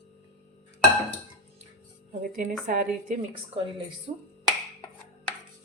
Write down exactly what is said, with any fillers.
હવે તેને સારી રીતે મિક્સ કરી લઈશું.